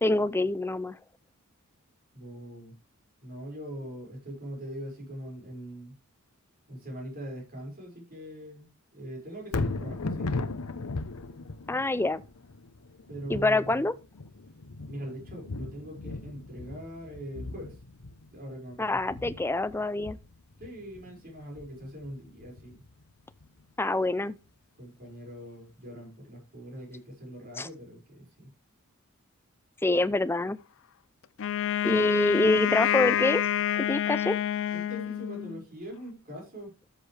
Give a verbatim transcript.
tengo que ir nomás. O, no, yo estoy como te digo, así como en, en semanita de descanso, así que eh, tengo que hacer trabajo, sí. Ah, ya. Pero, ¿y para cuándo? Mira, de hecho, lo tengo que entregar el jueves. Ahora que me ah, te queda todavía. Sí, más encima es algo que se hace en un día, sí. Ah, buena. Compañeros lloran por las puras de que hay que hacerlo rápido, pero que sí. Sí, es verdad. ¿Y, y trabajo de qué es? ¿Qué tienes que hacer? Este es fisiopatología, es un caso.